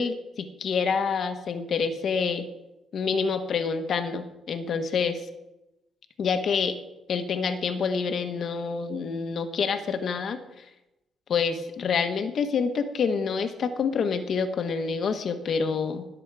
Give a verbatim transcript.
siquiera se interese mínimo preguntando. Entonces, ya que él tenga el tiempo libre, no, no quiera hacer nada, pues realmente siento que no está comprometido con el negocio, pero